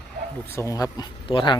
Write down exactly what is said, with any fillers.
รูปทรงครับตัวถัง